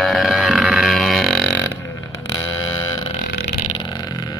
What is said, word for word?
(no speech)